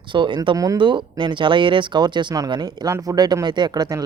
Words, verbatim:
So ఇంతకుముందు నేను చాలా ఏరియాస్ కవర్ చేస్తున్నాను కానీ ఇలాంటి ఫుడ్ ఐటమ్ అయితే ఎక్కడ తినలేదు.